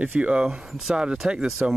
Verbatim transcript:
if you uh, decided to take this somewhere.